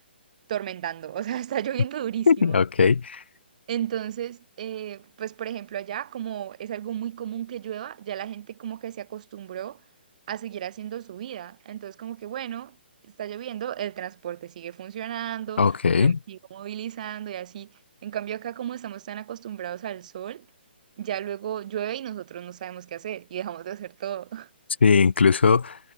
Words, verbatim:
tormentando, o sea, está lloviendo durísimo. Ok. Entonces, eh, pues por ejemplo allá, como es algo muy común que llueva, ya la gente como que se acostumbró a seguir haciendo su vida. Entonces como que bueno, está lloviendo, el transporte sigue funcionando, Ok. yo me sigo movilizando y así. En cambio acá como estamos tan acostumbrados al sol, ya luego llueve y nosotros no sabemos qué hacer y dejamos de hacer todo. Sí, incluso.